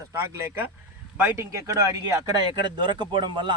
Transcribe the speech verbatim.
stock లేక బయట ఇంకెక్కడో అడిగి అక్కడ ఎక్కడ దొరకపోవడం వల్ల